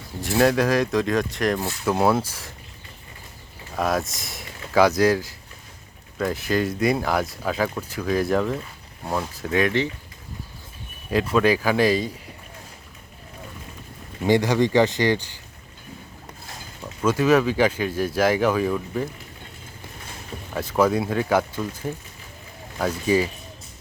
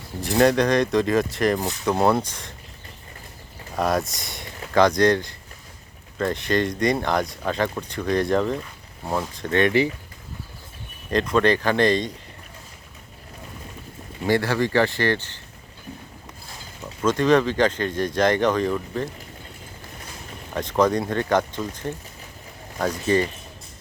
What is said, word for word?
ঝিনাইদহে তৈরি হচ্ছে মুক্ত মঞ্চ। আজ কাজের প্রায় শেষ দিন, আজ আশা করছি হয়ে যাবে মঞ্চ রেডি। এরপরে এখানেই মেধা বিকাশের, প্রতিভা বিকাশের যে জায়গা হয়ে উঠবে। আজ কদিন ধরে কাজ চলছে, আজকে